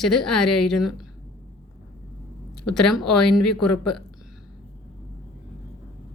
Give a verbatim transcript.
ഇത് ആരായിരുന്നു? ഉത്തരം ഒ എൻ വി കുറുപ്പ്.